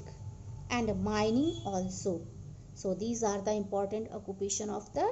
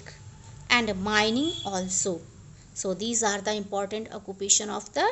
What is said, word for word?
and mining also. So these are the important occupation of the